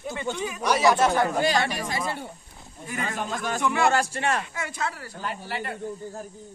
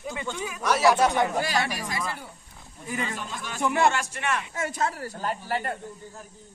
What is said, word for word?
ए बे तू आ या side side side समझ में आ रहा है ना ए छाड़ रे लाइट लाइट